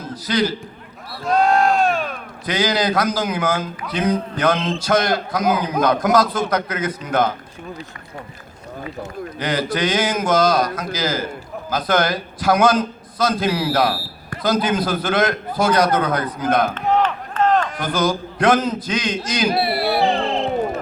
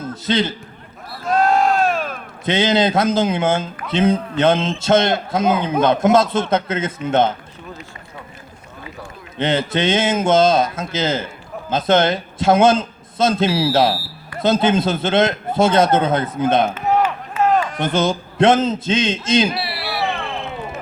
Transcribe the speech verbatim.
실. 제엔의 감독님은 김연철 감독님입니다. 큰 박수 부탁드리겠습니다. 예, 제엔과 함께 맞설 창원 썬팀입니다. 썬팀 선수를 소개하도록 하겠습니다. 선수 변지인.